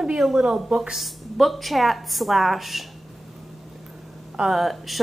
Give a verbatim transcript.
Be a little books book chat slash uh, show